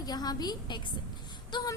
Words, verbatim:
यहाँ भी x है। तो हम